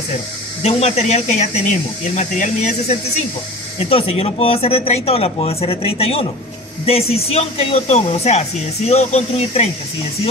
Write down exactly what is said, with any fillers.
de un material que ya tenemos y el material mide sesenta y cinco. Entonces yo lo puedo hacer de treinta o la puedo hacer de treinta y uno. Decisión que yo tome, o sea, si decido construir treinta, si decido